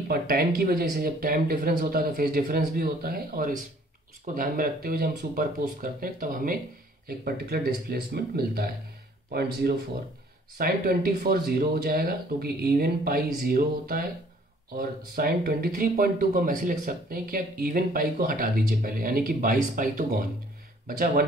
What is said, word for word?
और टाइम की वजह से जब टाइम डिफरेंस होता है तो फेज डिफरेंस भी होता है, और इस उसको ध्यान में रखते हुए जब हम सुपर पोज करते हैं तब हमें एक पर्टिकुलर डिस्प्लेसमेंट मिलता है point zero four. Sign twenty four zero हो जाएगा क्योंकि इवन पाई जीरो होता है, और sign twenty three point two को हम ऐसे लिख सकते हैं कि आप इवन पाई को हटा दीजिए पहले, यानी कि बाईस पाई तो गॉन, बचा वन